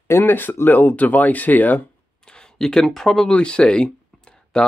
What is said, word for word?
in this little device here, you can probably see that